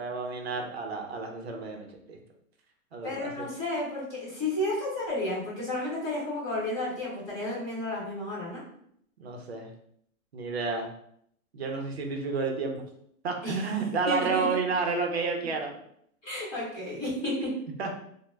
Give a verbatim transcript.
va a minar a, la, a las doce de la medianoche, listo. Pero no sé, porque sí, sí descansarías, porque solamente estarías como que volviendo al tiempo, estarías durmiendo a las mismas horas, ¿no? No sé, ni idea. Yo no soy científico de tiempo. Dale a rebobinar, es lo que yo quiero. Ok.